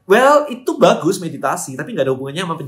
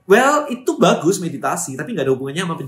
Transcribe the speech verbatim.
Well, itu bagus meditasi, tapi nggak ada hubungannya sama